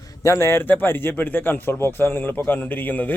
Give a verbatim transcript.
ഞാൻ നേരത്തെ പരിചയപ്പെടുത്തിയ കൺസോൾ ബോക്സാണ് നിങ്ങളിപ്പോൾ കണ്ടുകൊണ്ടിരിക്കുന്നത്.